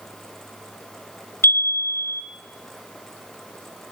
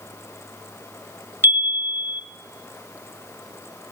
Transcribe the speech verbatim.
(no speech)